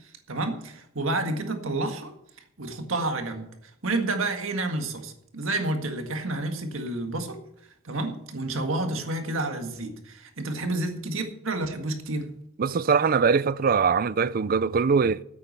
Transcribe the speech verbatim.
تمام. وبعد كده تطلعها وتحطها على جنب، ونبدا بقى ايه نعمل الصلصه. زي ما قلت لك احنا هنمسك البصل تمام ونشوحه تشويحه كده على الزيت. انت بتحب الزيت كتير ولا ما بتحبوش كتير؟ بص بصراحه انا بقالي فتره عامل دايت والجو ده كله،